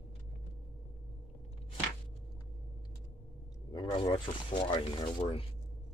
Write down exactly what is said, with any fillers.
They have lots of frying over in